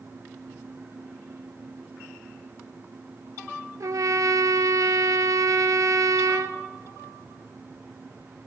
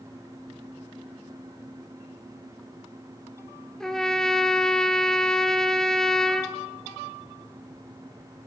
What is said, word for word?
(no speech)